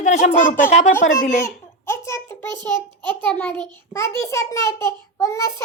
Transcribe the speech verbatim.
शंभर रुपये का बरं परत दिले? याच्यात पैसे याच्यामध्ये मला दिसत नाही ते.